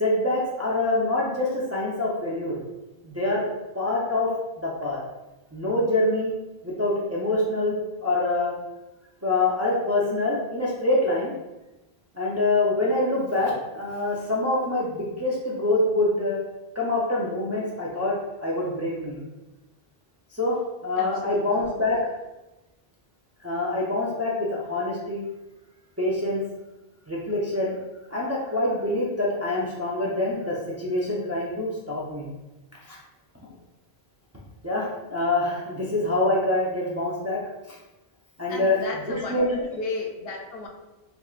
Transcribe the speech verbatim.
Setbacks are uh, not just a signs of failure, they are part of the path. No journey without emotional or, uh, uh, or personal in a straight line. And uh, when I look back, uh, some of my biggest growth would uh, come after moments I thought I would break me. So uh, I Absolutely. bounced back uh, I bounce back with honesty, patience, reflection, and the quiet belief that I am stronger than the situation trying to stop me. Yeah, uh, this is how I can get bounced back, and And uh, that's a this wonderful will. way. That's a won-